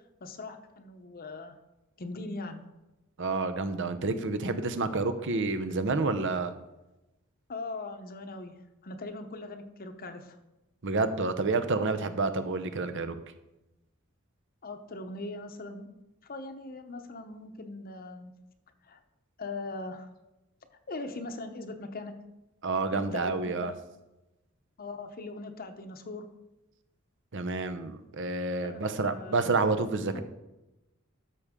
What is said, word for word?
الصراحة كانوا آه، جامدين يعني. اه جامده. انت ليك في بتحب تسمع كاروكي من زمان ولا؟ اه من زمان أوي. أنا تقريبا كل أغاني كايروكي عارفها. بجد ولا؟ طب ايه اكتر اغنيه بتحبها؟ طب قول لي كده الكايروكي. أكتر أغنية مثلا، فيعني مثلا ممكن آه آه إيه، في مثلا اثبت مكانك. اه جامده طيب قوي اه. اه. آه، في الأغنية بتاعت ديناصور. تمام. آه بسرح آه بسرح واتوه في الذاكره.